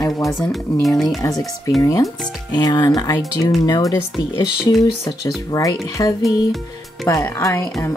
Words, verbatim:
I wasn't nearly as experienced, and I do notice the issues such as write heavy, but I am